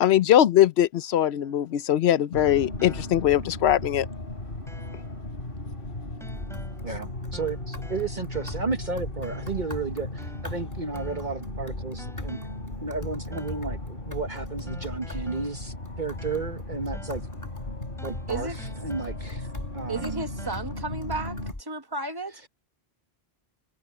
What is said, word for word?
I mean, Joe lived it and saw it in the movie, so he had a very interesting way of describing it. Yeah, so it's, it is interesting. I'm excited for it. I think it'll be really good. I think, you know, I read a lot of articles, and, you know, everyone's kind of being like, what happens to John Candy's character, and that's like, like, is it, and like, um, is it his son coming back to reprieve it?